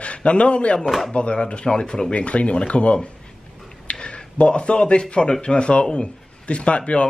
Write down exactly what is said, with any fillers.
Now normally I'm not that bothered, I just normally put it away and clean it when I come home. But I thought of this product and I thought, oh, this might be alright.